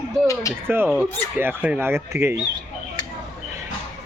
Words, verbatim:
দেখছো এখন আগের থেকেই